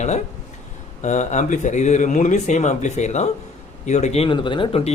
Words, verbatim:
Amplifier. இது மூணுமே same amplifier தான். இதோட கெயின் வந்து பார்த்தீங்கன்னா டுவெண்ட்டி